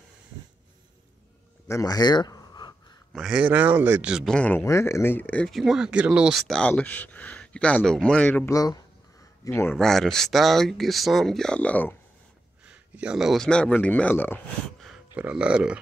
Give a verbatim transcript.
let my hair, my hair down, let it just blow in the wind. And then if you want to get a little stylish, you got a little money to blow, you want to ride in style, you get something yellow. Yellow is not really mellow, but I love the